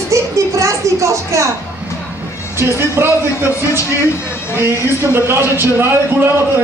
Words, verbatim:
Честит празник, Кошка! Честит празник на всички и искам да кажа, че най-голямата